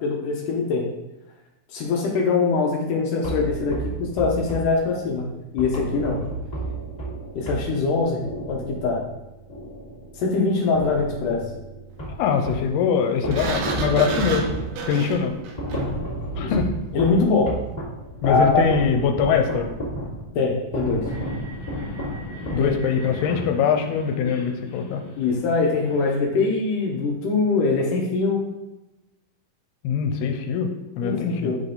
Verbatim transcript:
pelo preço que ele tem. Se você pegar um mouse que tem um sensor desse daqui, custa seiscentos reais para cima. E esse aqui não. Esse é o X onze, quanto que tá? cento e vinte e nove reais no AliExpress. Ah, você ficou... Esse é barato, mais barato que o meu. Acredite ou não. Ele é muito bom. Mas ah, ele tem botão extra? Tem, tem dois. Dois para ir para frente, para baixo, dependendo do que você colocar. Isso, ah, ele tem regulagem de D P I, Bluetooth, ele é sem fio. Hum, sem fio? O meu tem fio.